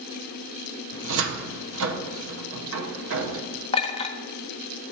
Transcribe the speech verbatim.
(no speech)